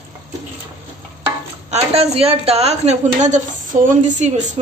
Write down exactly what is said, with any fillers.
आटा ज़्यादा डार्क नहीं भुनना, जब सोंधी सी